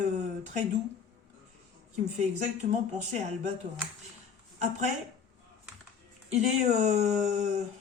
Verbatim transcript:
euh, très doux, qui me fait exactement penser à Albator. Après, il est, euh,